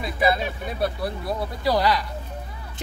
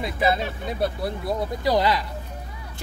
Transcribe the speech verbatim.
Mereka ni betul jual apa tu ah?